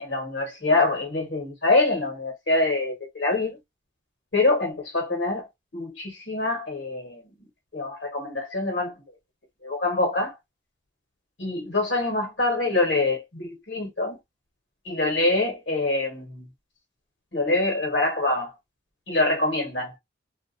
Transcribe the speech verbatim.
en la universidad, él es de Israel, en la Universidad de, de Tel Aviv, pero empezó a tener muchísima, eh, digamos, recomendación de, de, de boca en boca, y dos años más tarde lo lee Bill Clinton y lo lee, eh, lo lee Barack Obama, y lo recomiendan.